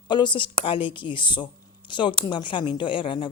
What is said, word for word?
olusiqalekiso. So ucinga mhlawumbi into erana